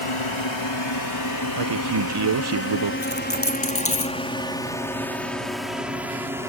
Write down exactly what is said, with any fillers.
Like a huge eel, she wiggled.